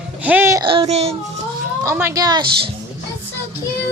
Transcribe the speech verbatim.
Hey, Odin. Oh my gosh. That's so cute.